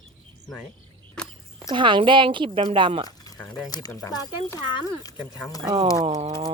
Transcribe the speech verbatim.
ไหนหางแดงขีบดำๆอ่ะหางแดงขีบดำๆปลาแก้มช้ำแก้มช้ำอ๋อ